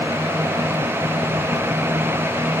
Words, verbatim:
(no speech)